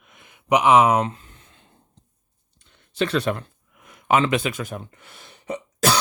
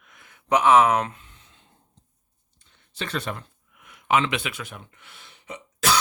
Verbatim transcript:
But, um, six or seven. On a bit six or seven.